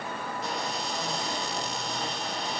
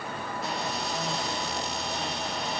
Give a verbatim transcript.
(no speech)